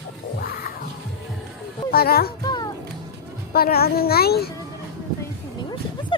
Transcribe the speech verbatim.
Para, para ano, Nay?